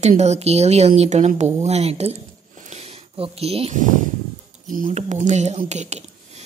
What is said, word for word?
അത് കയറി ഇറങ്ങിയിട്ട് വേണം പോകാനായിട്ട്. ഓക്കെ, ഇങ്ങോട്ട് പോകുന്നില്ല. Okay okay